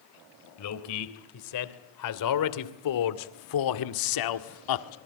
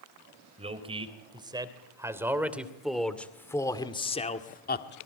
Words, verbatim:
Loki, he said, has already forged for himself a